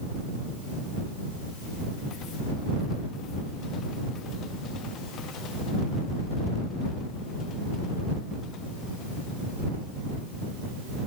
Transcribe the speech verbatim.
(no speech)